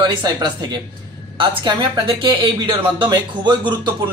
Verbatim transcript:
Cypress থেকে। আজকে আমি আপনাদেরকে এই ভিডিওর মাধ্যমে খুবই গুরুত্বপূর্ণ